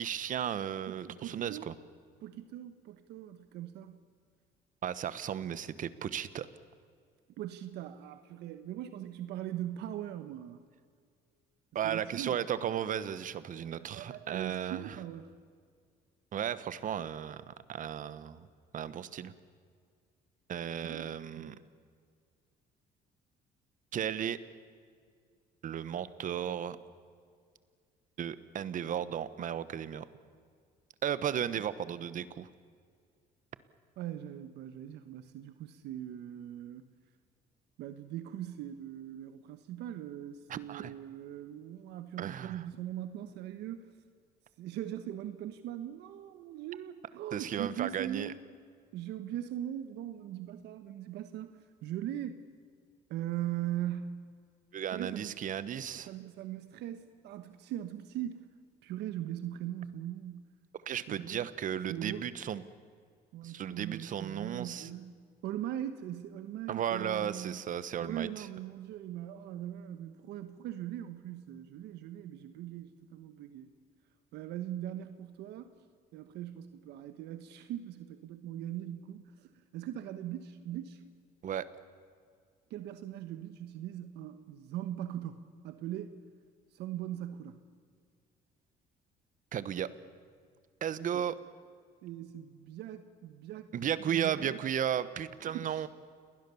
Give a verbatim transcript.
chien euh, tronçonneuse, quoi. Poquito, Poquito, Poquito, un truc comme ça. Ah, ça ressemble, mais c'était Pochita. Pochita, ah purée. Mais moi je pensais que tu parlais de Power, moi. Ah, la question elle est encore mauvaise, vas-y, je t'en pose une autre. Elle est Euh, stylée, Power. Ouais, franchement, euh, un, un bon style. Euh, Quel est le mentor de Endeavor dans My Hero Academia? Euh, pas de Endeavor, pardon, de Deku. Ouais, j'allais bah, j'allais dire, bah, c'est du coup, c'est. euh, Bah, de Deku, c'est le le héros principal. euh, C'est. euh, Ah, purée, pourquoi j'oublie son nom maintenant, sérieux? C'est- Je veux dire, c'est One Punch Man. Non, mon Dieu! C'est Oh, ce qui j'ai va me oublié faire son nom. gagner. J'ai oublié son nom. Non, ne me dis pas ça, ne me dis pas ça. Je l'ai. Euh... Il y a un Purée, ça indice me, qui est ça, indice. me ça me stresse. Ah, un tout petit, un tout petit. Purée, j'ai oublié son prénom, son nom. Ok, je peux te dire que le C'est début de son, One le début de son nom, c'est- Punch. All Might, et c'est All Might. voilà, c'est euh, ça, c'est All Ouais, non, Might. mais mon Dieu, il m'a. Oh là là, mais pourquoi, pourquoi je l'ai en plus? Je l'ai, je l'ai, mais j'ai bugué, j'ai totalement bugué. Ouais, vas-y, une dernière pour toi. Et après, je pense qu'on peut arrêter là-dessus, parce que t'as complètement gagné du coup. Est-ce que t'as regardé Bleach? Bleach? Ouais. Quel personnage de Bleach utilise un Zanpakuto, appelé Sanbon Sakura? Kaguya. Let's go! Et c'est bien, bien, Byakuya, Byakuya. Byakuya, putain non.